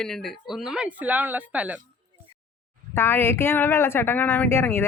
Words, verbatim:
ഒന്നും മനസ്സിലാവുള്ള സ്ഥലം. താഴേക്ക് ഞങ്ങൾ വെള്ളച്ചാട്ടം കാണാൻ വേണ്ടി ഇറങ്ങിയത്.